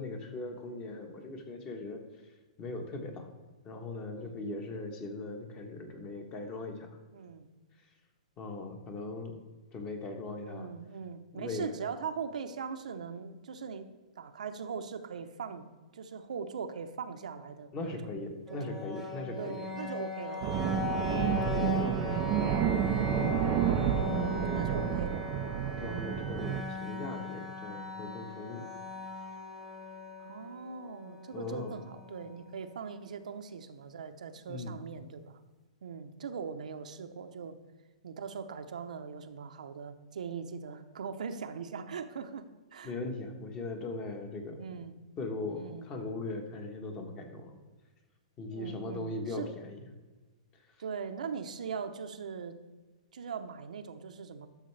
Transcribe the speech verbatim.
那个车空间，我这个车确实没有特别大。然后呢，这回也是寻思就开始准备改装一下。嗯。啊，可能准备改装一下。嗯嗯，没事，只要它后备箱是能，就是你打开之后是可以放，就是后座可以放下来的。那是可以，那是可以，那是可以。那就 OK 了。那就 OK 了。然后车的评价这个这样会更充裕。哦，这个这个更好，对，你可以放一些东西什么在在车上面，对吧？嗯，这个我没有试过，就你到时候改装了有什么好的建议，记得跟我分享一下。没问题啊，我现在正在这个四处看攻略，看人家都怎么改装，以及什么东西比较便宜。对，那你是要就是就是要买那种就是什么